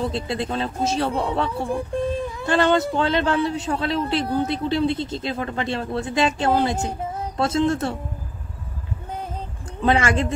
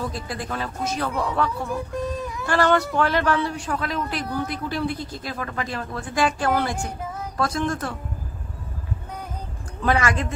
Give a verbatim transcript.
ও কেকটা দেখে অনেক খুশি হবো, অবাক হবো। কারণ আমার স্পয়লার বান্ধবী সকালে উঠে ঘুম থেকে উঠে আমি দেখি কেকের ফটো পাঠিয়ে আমাকে বলছে দেখ কেমন হয়েছে, পছন্দ তো। মানে আগের